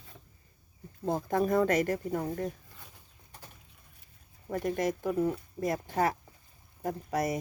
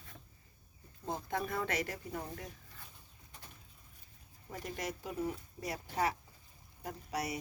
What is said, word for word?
บอกตั้งเฮาได้เด้อพี่น้องเด้อว่าจังได๋ต้นแบบค่ะกันไป